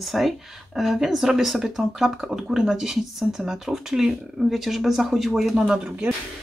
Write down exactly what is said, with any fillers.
Więc zrobię sobie tą klapkę od góry na dziesięć centymetrów, czyli wiecie, żeby zachodziło jedno na drugie.